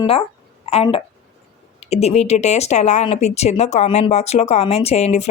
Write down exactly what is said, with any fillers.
And ఇది వీటి taste ఎలా అనిపించిందో కామెంట్ బాక్స్లో కామెంట్ చేయండి.